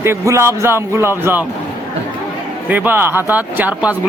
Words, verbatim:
ते गुलाबजाम गुलाबजाम ते पहा हातात चार पाच